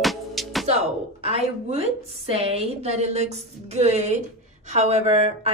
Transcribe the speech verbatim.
So I would say that it looks good. However,